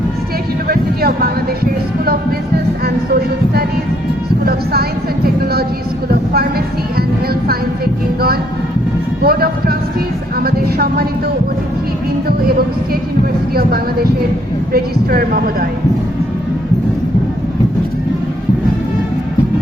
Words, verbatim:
State University of Bangladesh School of Business and Social Studies, School of Science and Technology, School of Pharmacy and Health Science in Kingon, Board of Trustees, আমাদের সম্মানিত অতিথিবৃন্দ এবং State University of Bangladeshের registrar মহোদয়।